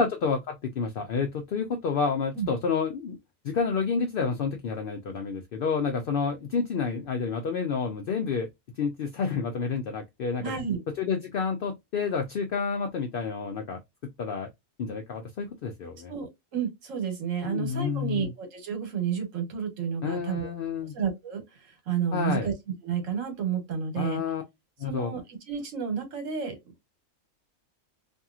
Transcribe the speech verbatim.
ちょっと分かってきました。えっと、ということは、まあ、ちょっとその時間のロギング自体はその時にやらないとダメですけど、なんかそのいちにちの間にまとめるのをもう全部いちにち最後にまとめるんじゃなくて、なんかはい。途中で時間取って、だから中間まとめみたいなのをなんか作ったらいいんじゃないかなって、そういうことですよね。そう、うん、そうですね。あの、うんうん最後にこうやってじゅうごふん、にじゅっぷん取るというのうん。が多分おそうん。らく、あの、難しはい。いんじゃないかなと思ったので、ああ、なそるほど。のいちにちの中で